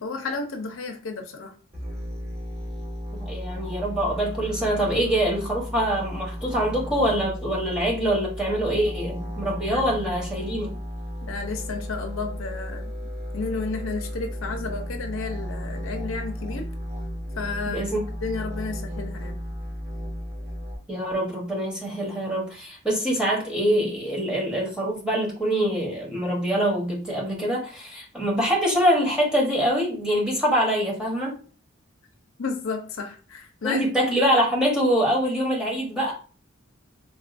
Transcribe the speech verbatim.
هو حلاوة الضحية في كده بصراحة. يعني يا رب عقبال كل سنة. طب ايه جاي الخروف محطوط عندكم ولا ولا العجل ولا بتعملوا ايه، مربياه ولا شايلينه؟ ده لسه ان شاء الله ب- ننوي ان احنا نشترك في عزبة وكده، اللي هي ال- العجل يعني كبير. بإذن فالدنيا ربنا يسهلها يعني. يا رب ربنا يسهلها يا رب. بس ساعات ايه ال- ال- الخروف بقى اللي تكوني مربيه لو جبت قبل كده، ما بحبش انا الحتة دي قوي، يعني بيصعب عليا فاهمة. بالظبط صح. انا عايزة. وانتي بتاكلي بقى لحمته اول يوم العيد بقى.